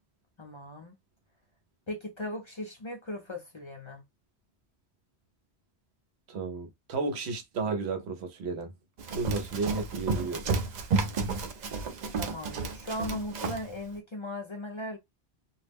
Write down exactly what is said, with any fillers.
Tamam. Peki tavuk şiş mi kuru fasulye mi? Tavuk. Tavuk şiş daha güzel kuru fasulyeden. Kuru fasulyeyi net yiyebiliyor. Tamamdır. Şu an Umut'ların elindeki malzemeler